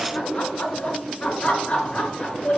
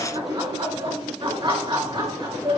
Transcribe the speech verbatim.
(no speech)